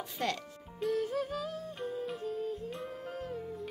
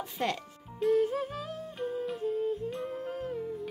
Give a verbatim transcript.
fit.